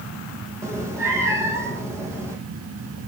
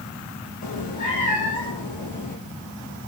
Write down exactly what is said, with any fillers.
(no speech)